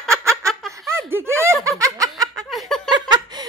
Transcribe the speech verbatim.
Adike.